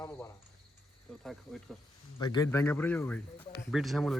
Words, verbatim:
काम करा तो থাক ওয়েট কর ভাই গেট ভাঙা পড়ে যাবে ভাই বিট সামনে